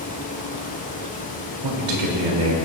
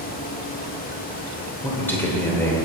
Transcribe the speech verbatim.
Not particularly a name.